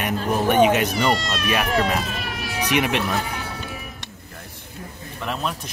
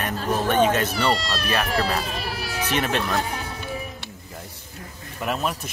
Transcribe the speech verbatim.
and we'll let you guys know of the aftermath. See you in a bit, man. Guys, but I wanted to